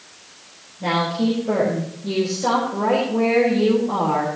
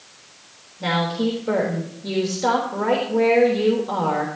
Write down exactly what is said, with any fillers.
Now Keith Burton, you stop right where you are.